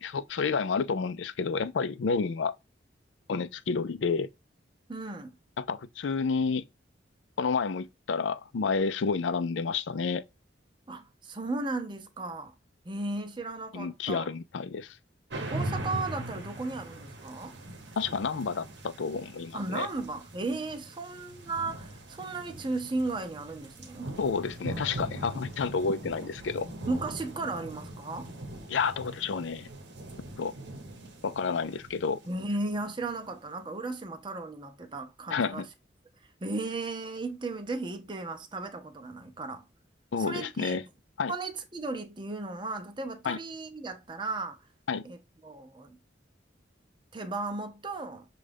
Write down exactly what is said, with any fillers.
そ、それ以外もあると思うんですけど、やっぱりメインは骨付き鳥で、うん。やっぱ普通に、この前も行ったら前すごい並んでましたね。あ、そうなんですか。ええ、知らなか人った。気あるみたいです。大阪だったらどこにあるんですか？確か難波だったと思いあ、ますね。難波。ええ、そんな、そんなに中心街にあるんですね。そうですね。確かね、あんまりちゃんと覚えてないんですけど。昔からありますか？いやー、どうでしょうね。ちょっと、わからないんですけど。ええ、いや、知らなかった。なんか浦島太郎になってた感じがし。ええ、行ってみ、ぜひ行ってみます。食べたことがないから。そうでそれって、すね。はい。骨付き鳥っていうのは、例えばはい。鳥だったら、はい。えっと、手羽元と、